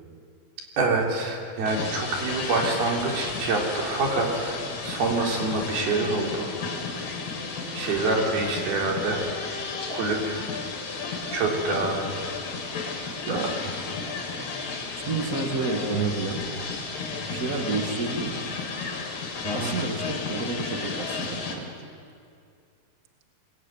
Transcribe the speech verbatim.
Evet, yani çok iyi bir başlangıç yaptı fakat sonrasında bir şeyler oldu. Bir şeyler değişti herhalde. Kulüp çöktü abi. Daha. Şimdi sana şöyle yapalım. Bir şeyler değişti. Rahatsız edecek.